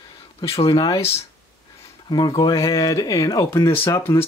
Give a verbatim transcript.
Looks really nice. I'm going to go ahead and open this up and let's